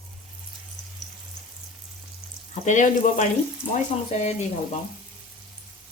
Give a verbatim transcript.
হাতেৰেও দিব পাৰি, মই চামুচেৰে দি ভাল পাওঁ।